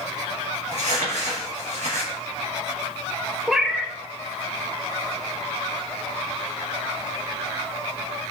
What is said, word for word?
(no speech)